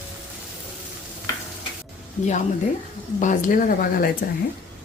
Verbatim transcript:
यामध्ये भाजलेला रवा घालायचा आहे.